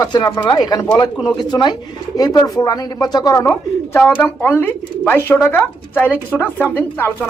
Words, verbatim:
পাচ্ছেন আপনারা, এখানে বলার কোনো কিছু নাই। এই পেয়ার ফুল রানিং ডিম বাচ্চা করানো, চাওয়া দাম অনলি বাইশশো টাকা, চাইলে কিছুটা সামথিং আলোচনা